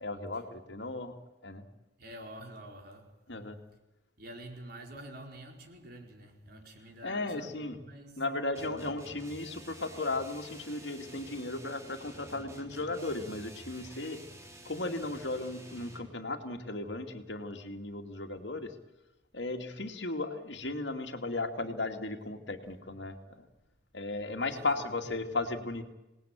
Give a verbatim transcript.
É o Hilal que ele treinou? É, né? É, o Al Hilal, aham. Aham. E além do mais, o Al Hilal nem é um time grande, né? É um time da Arábia É, Saudita, sim. mas Na verdade, é um, é um time superfaturado no sentido de eles têm dinheiro para contratar grandes jogadores, mas o time em si, como ele não joga um, num campeonato muito relevante em termos de nível dos jogadores, é difícil genuinamente avaliar a qualidade dele como técnico, né? É, é mais fácil você fazer bonito